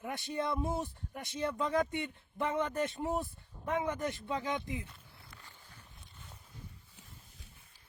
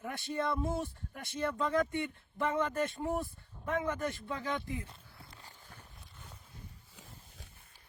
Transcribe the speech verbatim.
Russia মুস, Russia বাগাতির, Bangladesh মুস, Bangladesh বাগাতির।